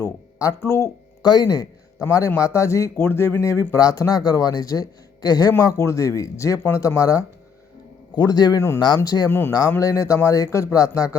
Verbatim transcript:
આટલું કહીને તમારે માતાજી કુળદેવીને એવી પ્રાર્થના કરવાની છે કે હે મા કુળદેવી, જે પણ તમારા કુળદેવીનું નામ છે એમનું નામ લઈને તમારે એક જ પ્રાર્થના